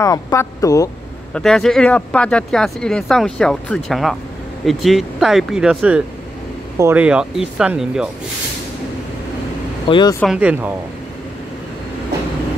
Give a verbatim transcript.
哦，八朵，等下是一零二八加 T R 是一零三五小自强号，以及代币的是破裂哦一三零六，我又是双电头、哦。